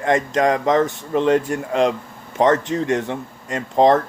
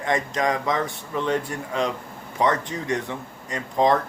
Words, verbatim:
a diverse religion of part Judaism and part